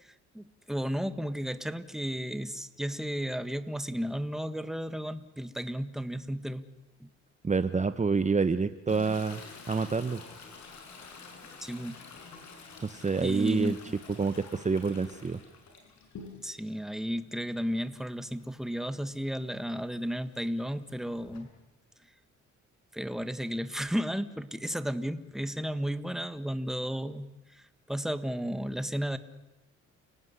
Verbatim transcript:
O no, como que cacharon que s- ya se había como asignado el nuevo guerrero dragón y el taquilón también se enteró. ¿Verdad? Pues iba directo a, a matarlo. Sí, pu. Entonces ahí Y el chico como que esto se dio por vencido. sí, ahí creo que también fueron los cinco furiosos así a, la- a detener al Tai Lung, pero, pero parece que le fue mal, porque esa también escena muy buena cuando pasa como la escena